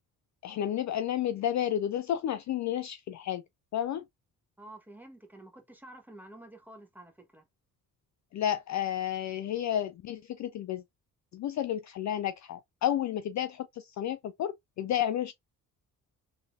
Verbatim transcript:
احنا بنبقى نعمل ده بارد وده سخن عشان ننشف الحاجة، فاهمة؟ اه فهمتك، انا ما كنتش اعرف المعلومة دي خالص على فكرة. لا، آه هي دي فكرة البسبوسة اللي بتخليها ناجحة. أول ما تبدأي تحطي الصينية في الفرن ابدأي اعملي